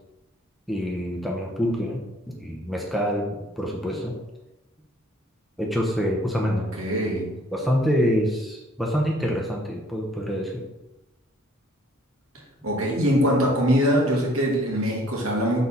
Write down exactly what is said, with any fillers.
y también pulque, y mezcal, por supuesto, hechos eh, Ok. justamente. Bastante, es bastante interesante, pod- podría decir. Ok. Y en cuanto a comida, yo sé que en México se habla